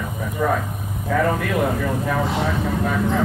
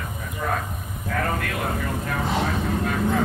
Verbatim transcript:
That's right. Pat O'Neill out here on the tower side coming back right.